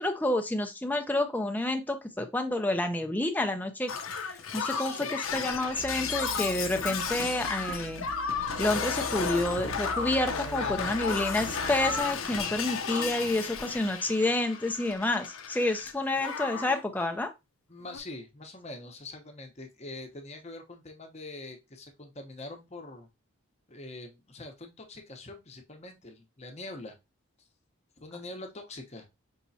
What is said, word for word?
Creo que hubo, si no estoy mal, creo que hubo un evento que fue cuando lo de la neblina, la noche, no sé cómo fue que está llamado ese evento, de que de repente eh, Londres se cubrió, fue cubierta como por una neblina espesa que no permitía y eso ocasionó accidentes y demás. Sí, eso fue un evento de esa época, ¿verdad? Más, sí, más o menos, exactamente. Eh, tenía que ver con temas de que se contaminaron por, eh, o sea, fue intoxicación principalmente, el- la niebla. Fue una niebla tóxica.